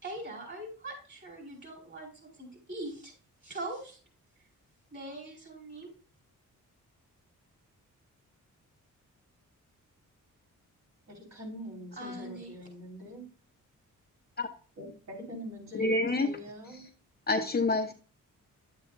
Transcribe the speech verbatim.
Ada, are you quite sure you don't want something to eat? Toast? 네, 손님. 에리카는 생산이 되어 있는데. 아, 네. 에리카는 먼저 해주세요. 네. 아슈마